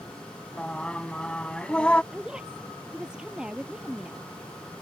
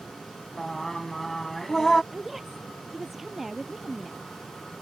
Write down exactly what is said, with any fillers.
Oh yes, he was to come there with Liam, you know.